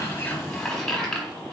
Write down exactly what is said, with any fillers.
(no speech)